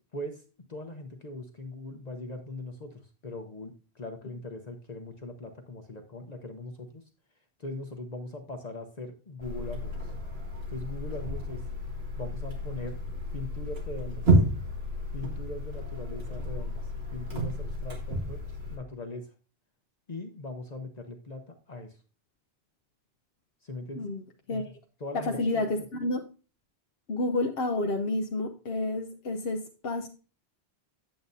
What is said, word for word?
Pues toda la gente que busque en Google va a llegar donde nosotros, pero Google, claro que le interesa y quiere mucho la plata como si la, co- la queremos nosotros. Entonces nosotros vamos a pasar a hacer Google AdWords. Entonces Google AdWords es, vamos a poner pinturas redondas, pinturas de naturaleza redondas, pinturas abstractas de naturaleza y vamos a meterle plata a eso. ¿Sí me entiendes? Ok. Entonces, toda la La gente facilidad que está dando Google ahora mismo es ese espacio